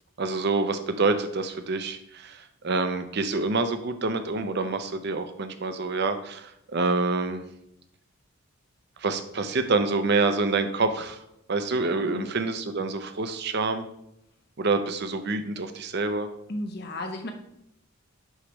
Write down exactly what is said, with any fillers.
Also so, was bedeutet das für dich? Ähm, gehst du immer so gut damit um oder machst du dir auch manchmal so, ja, ähm was passiert dann so mehr so in deinem Kopf? Weißt du, äh, empfindest du dann so Frust, Scham oder bist du so wütend auf dich selber? Hm, ja, also ich meine